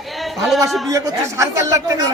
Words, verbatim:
ভালোবাসি বিয়ে করছি সাড়ে চার লাখ টাকা